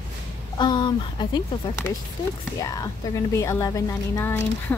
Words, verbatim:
Um, I think those are fish sticks. Yeah, they're gonna be eleven ninety-nine.